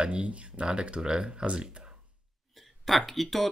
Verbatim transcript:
na lekturę Hazlita. Tak, i to